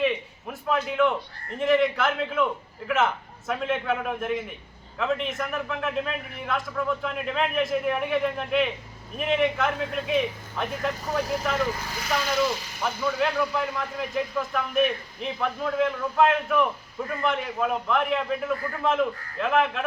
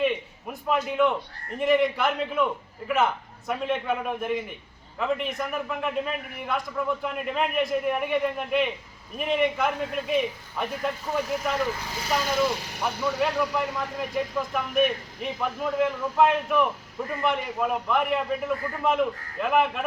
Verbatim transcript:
మున్సిపాలిటీలో ఇంజనీరింగ్ కార్మికులు ఇక్కడ సమ్మెలోకి వెళ్ళడం జరిగింది. కాబట్టి ఈ సందర్భంగా డిమాండ్ ఈ రాష్ట్ర ప్రభుత్వాన్ని డిమాండ్ చేసేది అడిగేది ఏంటంటే ఇంజనీరింగ్ కార్మికులకి అతి తక్కువ జీతాలు ఇస్తా ఉన్నారు. పదమూడు వేల రూపాయలు మాత్రమే చేతికొస్తా ఉంది. ఈ పదమూడు వేల రూపాయలతో కుటుంబాలు వాళ్ళ భార్య బిడ్డలు కుటుంబాలు ఎలా గడ